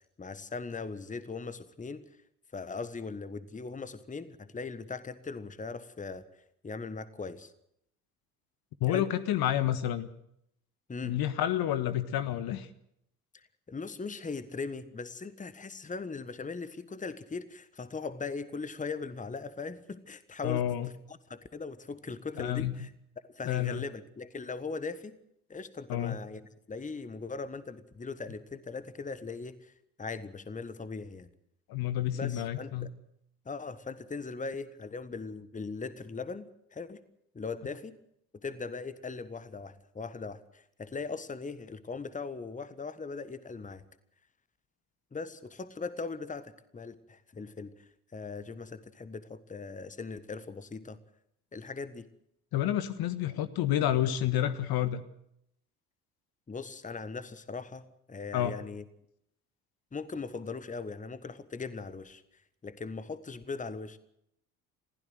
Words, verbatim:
مع السمنه والزيت وهم سخنين، فقصدي وال- والدقيق وهم سخنين، هتلاقي البتاع كتل ومش هيعرف آه، يعمل معاك كويس. وهو لو حلو. كتل معايا مثلا، ليه امم حل ولا بيترمى ولا ايه؟ بص، مش هيترمي، بس انت هتحس فاهم ان البشاميل اللي فيه كتل كتير، فهتقعد بقى ايه كل شويه بالمعلقه فاهم تحاول اه تفقصها كده وتفك الكتل دي، فهمت فهمتك. فهيغلبك. لكن لو هو دافي قشطه، انت ما اه يعني هتلاقيه مجرد ما انت بتديله تقلبتين ثلاثه كده هتلاقيه ايه، عادي بشاميل طبيعي يعني. الموضوع بيسيب بس معاك فانت، اه. اه فانت تنزل بقى ايه عليهم بال... باللتر لبن حلو اللي هو الدافي، وتبدا بقى ايه تقلب واحده واحده واحده واحده، هتلاقي اصلا ايه القوام بتاعه واحده واحده بدا يتقل معاك. بس وتحط بقى التوابل بتاعتك، ملح فلفل، آه شوف مثلا انت تحب تحط آه سنه قرفه بسيطه، الحاجات دي. طب انا بشوف ناس بيحطوا بيض على الوش، انت إيه رايك في الحوار ده؟ بص انا عن نفسي الصراحه آه اه يعني ممكن ما افضلوش قوي، يعني أنا ممكن احط جبنه على الوش لكن ما احطش بيض على الوش.